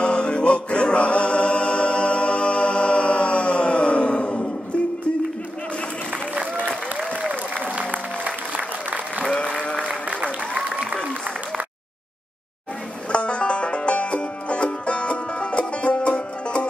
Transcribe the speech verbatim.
I walk around. Ding, ding. Uh,